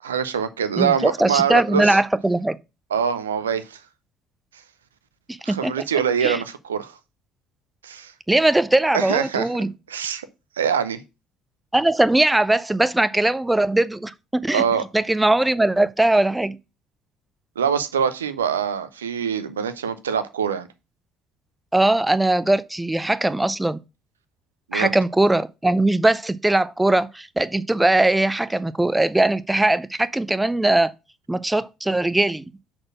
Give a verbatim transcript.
حاجة شبه كده، إمم، لا ما شُفت عشان ما تعرف إن أنا بس عارفة كل حاجة. آه، ما هو باين. خبرتي قليلة أنا في الكورة. ليه ما أنت بتلعب أهو تقول. يعني. أنا سميعة بس، باسمع الكلام وباردده آه. لكن ما عمري ما لعبتها ولا حاجة. لأ، بس دلوقتي بقى في بنات ياما بتلعب كورة يعني. آه، أنا جارتي حَكَم أصلًا. بجد؟ حَكَم كورة، يعني مش بس بتلعب كورة، لأ دي بتبقى هي حَكَمة كو يعني بتح بتحكِّم كمان ماتشات رجالي.